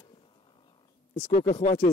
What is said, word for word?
Сколько хватит